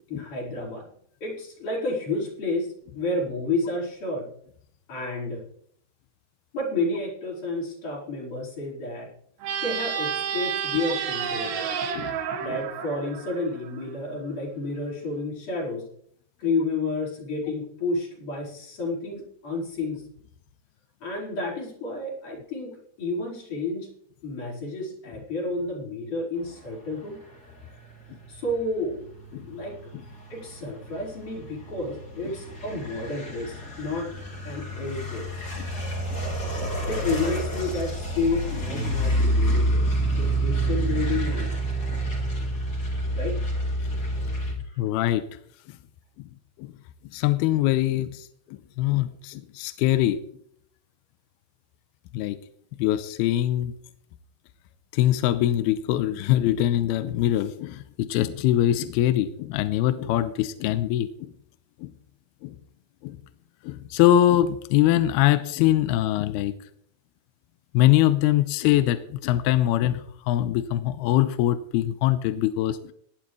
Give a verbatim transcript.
in Hyderabad. It's like a huge place where movies are shot, and but many actors and staff members say that they have experienced weird things over there, like falling suddenly, mirror, um, like mirror showing shadows, crew members getting pushed by something unseen, and that is why I think even strange messages appear on the mirror in certain room. So, like, it surprised me because it's a modern place, not an old place. It reminds me that spirit might not be limited to Christian building, right? Right. Something very, you know, s- scary. Like you are saying, things are being reco- written in the mirror. It's actually very scary. I never thought this can be. So even I have seen uh, like many of them say that sometime modern home become old fort being haunted because